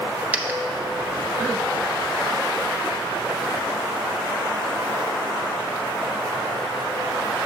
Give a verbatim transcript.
(no speech)